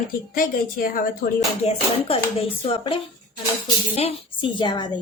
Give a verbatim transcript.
ઠીક થઈ ગઈ છે। હવે થોડી વાર ગેસ બંધ કરી દઈશું આપણે અને સૂજીને સીજાવા દઈશું।